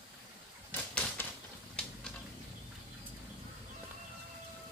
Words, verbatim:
(no speech)